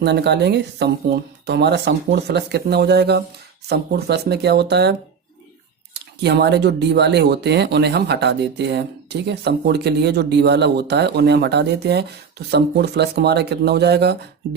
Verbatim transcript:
कितना निकालेंगे, संपूर्ण। तो हमारा संपूर्ण फ्लक्स कितना हो जाएगा, संपूर्ण फ्लक्स में क्या होता है कि हमारे जो डी वाले होते हैं उन्हें हम हटा देते हैं, ठीक है। संपूर्ण के लिए जो डी वाला होता है उन्हें हम हटा देते हैं, तो संपूर्ण फ्लक्स हमारा कितना हो जाएगा,